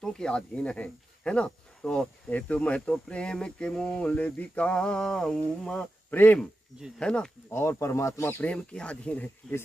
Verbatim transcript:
भक्तों के अधीन है, है ना। तो हेतु मैं तो प्रेम के मूल बिकाऊं, प्रेम है ना, और परमात्मा प्रेम के अधीन है।